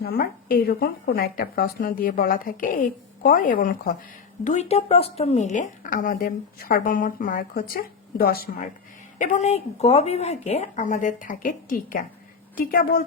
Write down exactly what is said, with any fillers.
আমার এইরকম কোন একটা প্রশ্ন দিয়ে বলা থাকে এই ক এবং খ দুইটা প্রশ্ন মিলে আমাদের সর্বমোট মার্ক হচ্ছে দশ মার্ক। এবং এই গ বিভাগে আমাদের থাকে টিকা। টিকা বলতে